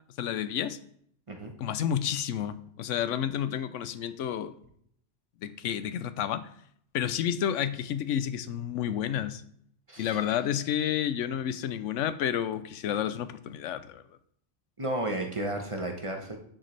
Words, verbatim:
o sea, la de días, Ujú. como hace muchísimo. O sea, realmente no tengo conocimiento de qué, de qué trataba, pero sí he visto a que gente que dice que son muy buenas. Y la verdad es que yo no he visto ninguna, pero quisiera darles una oportunidad, la verdad. No, y hay que dársela, hay que dársela.